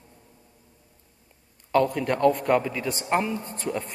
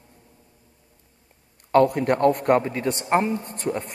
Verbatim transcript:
Auch in der Aufgabe, die das Amt zu erfüllen